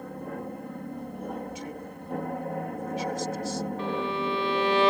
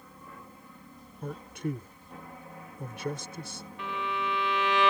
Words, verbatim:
Part two. Injustice.